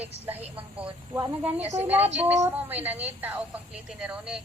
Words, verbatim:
Lahi mang pod. Wa na gani koy labot. Si Mary Jane mismo may nangita o pangkliti ni Ronnie.